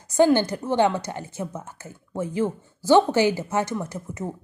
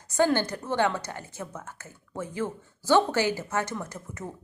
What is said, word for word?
sannan ta ɗora mata alkyabba a kai. Wayyo, zo ku ga yadda Fatima ta fito